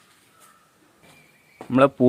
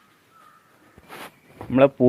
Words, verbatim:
നമ്മളെ